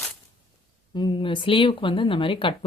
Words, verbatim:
ஸ்லீவுக்கு வந்து இந்த மாதிரி கட்